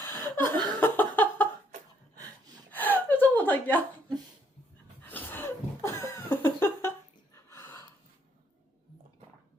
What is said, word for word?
표정부터 야.